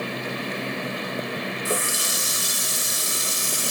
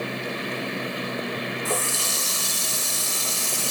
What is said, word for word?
(no speech)